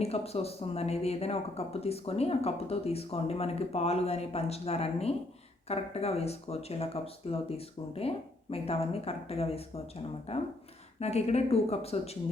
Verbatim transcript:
ఎన్ని కప్స్ వస్తుంది అనేది ఏదైనా ఒక కప్పు తీసుకొని ఆ కప్పుతో తీసుకోండి. మనకి పాలు కానీ పంచదార అన్నీ కరెక్ట్గా వేసుకోవచ్చు. ఇలా కప్స్లో తీసుకుంటే మిగతావన్నీ కరెక్ట్గా వేసుకోవచ్చు అనమాట. నాకు ఇక్కడ టూ కప్స్ వచ్చింది.